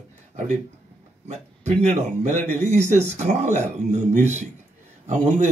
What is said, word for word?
அப்படி பின்னிடும் மெலடியில். Is a scholar இந்த music. அவங்க வந்து